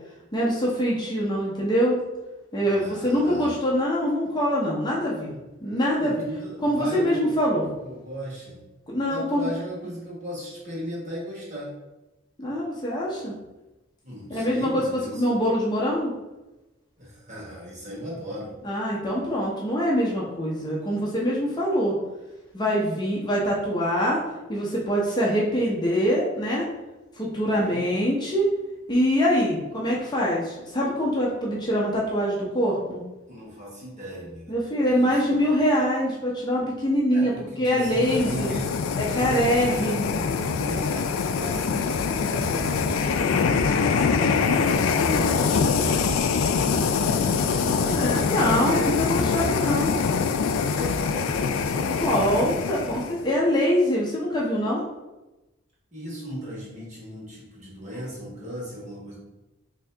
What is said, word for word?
né, do seu feitio, não, entendeu? É, você nunca gostou, não, não cola não, nada a ver, nada a ver. Como você mesmo falou. Eu gosto. Não, como... é uma coisa que eu posso experimentar e gostar. Ah, você acha? Hum, é a mesma coisa que você comer um bolo de morango? Ah, isso aí eu adoro. Ah, então pronto, não é a mesma coisa, como você mesmo falou. Vai vir, vai tatuar e você pode se arrepender, né, futuramente. E aí, como é que faz? Sabe quanto é para poder tirar uma tatuagem do corpo? Não faço ideia, amiga. Meu filho, é mais de mil reais para tirar uma pequenininha, é, porque é laser, é caregue. E isso não transmite nenhum tipo de doença, um câncer, alguma coisa?